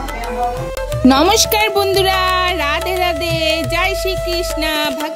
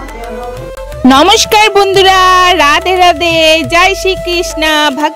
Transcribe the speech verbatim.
নমস্কার বন্ধুরা, রাধে রাধে, জয় শ্রী কৃষ্ণ।